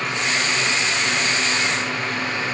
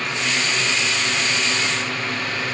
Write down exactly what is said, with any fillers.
(no speech)